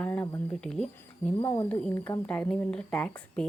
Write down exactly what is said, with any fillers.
ಕಾರಣ ಬಂದ್ಬಿಟ್ಟು ಇಲ್ಲಿ ನಿಮ್ಮ ಒಂದು ಇನ್ಕಮ್ ಟ್ಯಾಕ್ಸ್ ನೀವೇನಾದರೂ ಟ್ಯಾಕ್ಸ್ ಪೇ